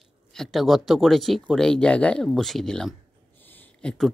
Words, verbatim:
একটা গর্ত করেছি, করে এই জায়গায় বসিয়ে দিলাম। একটু